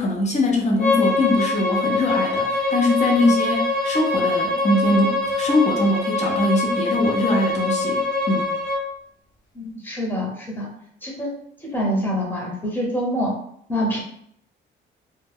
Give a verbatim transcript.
可能现在这份工作并不是我很热爱的，但是在那些生活的空间中，生活中我可以找到一些别的我热爱的东西。嗯。嗯，是的，是的。其实基本下的话，除去周末，那平